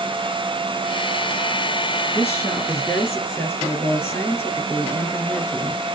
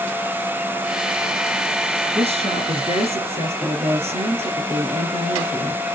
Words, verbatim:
This shot was very successful both scientifically and commercially.